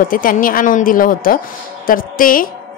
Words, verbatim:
होते त्यांनी आणून दिलं होतं तर ते